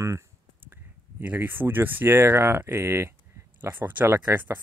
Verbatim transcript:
il rifugio Sierra e la Forcella Cresta